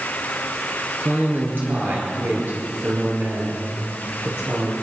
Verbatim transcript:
Following tide, wait for no man. The tone